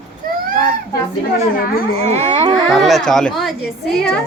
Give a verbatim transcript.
పర్లే చాలు.